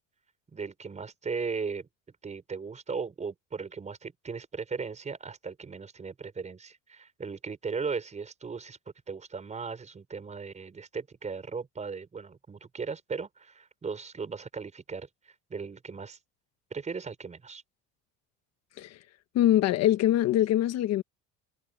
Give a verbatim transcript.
del que más te, te, te gusta o, o por el que más te- tienes preferencia hasta el que menos tiene preferencia. El criterio lo decides tú, si es porque te gusta más, es un tema de, de estética, de ropa, de, bueno, como tú quieras, pero los, los vas a calificar del que más prefieres al que menos. Mm, vale, el que más, del que más al que menos.